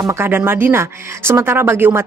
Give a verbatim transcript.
Mekah dan Madinah. Sementara bagi umat